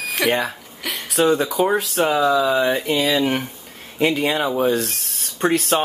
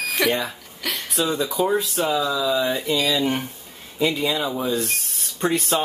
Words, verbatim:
Yeah. So the course uh, in Indiana was pretty solid.